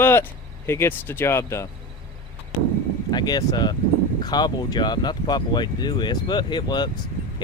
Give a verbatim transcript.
but he gets the job done. I guess a cobble job, not the proper way to do this, but it works.